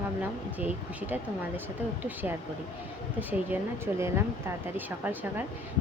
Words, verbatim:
ভাবলাম যে এই খুশিটা তোমাদের সাথেও একটু শেয়ার করি, তো সেই জন্য চলে এলাম তাড়াতাড়ি সকাল সকাল